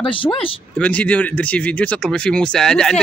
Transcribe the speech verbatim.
باش الجواج. دابا انت درتي فيديو تطلبي فيه مساعده، عندك